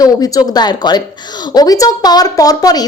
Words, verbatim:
অভিযোগ দায়ের করেন। অভিযোগ পাওয়ার পরপরই